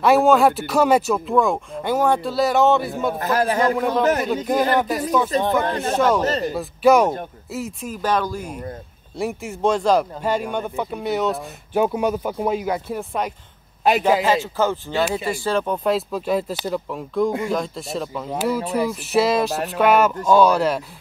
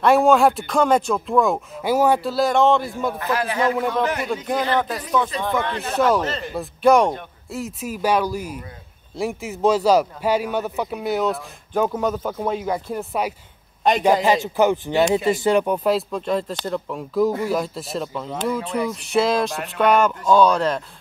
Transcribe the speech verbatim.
I ain't want to have to come at your throat. I ain't want to have to let all these motherfuckers know whenever I put a gun out that starts the fucking show. Let's go. E T Battle League. Link these boys up. Patty motherfucking Mills. Joker motherfucking Way. You got Kenneth Sykes. You got Patrick Coaching. Y'all hit this shit up on Facebook. Y'all hit this shit up on Google. Y'all hit this shit up on YouTube. Share, subscribe, all that.